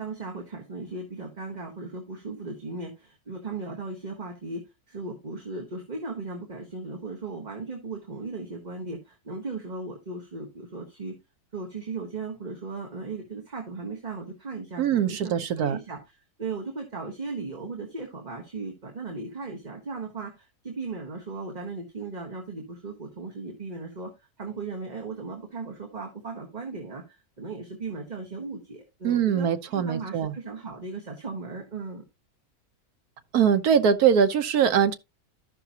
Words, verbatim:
当下会产生一些比较尴尬或者说不舒服的局面。比如他们聊到一些话题是我不是就是非常非常不感兴趣的，或者说我完全不会同意的一些观点，那么这个时候我就是比如说去说我去洗手间，或者说呃哎这个菜怎么还没上，我去看一下，或者嗯，是的，去上去是的。歇一下。对，我就会找一些理由或者借口吧，去短暂的离开一下。这样的话，既避免了说我在那里听着让自己不舒服，同时也避免了说他们会认为，哎，我怎么不开口说话，不发表观点呀？可能也是避免了这样一些误解。对，我觉嗯，得没错这个办法是非没错。常好的一个小窍门儿，嗯。嗯，对的对的，就是，呃